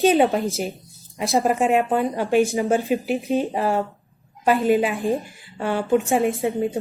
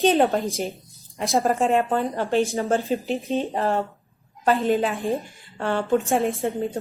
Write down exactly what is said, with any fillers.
केलं पाहिजे. अशा प्रकारे आपण पेज नंबर फिफ्टी थ्री पाहिलेलं आहे. पुढचा लेसन मी